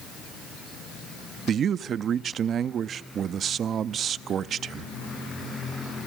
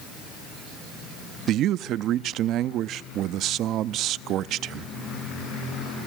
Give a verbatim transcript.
The youth had reached an anguish where the sobs scorched him.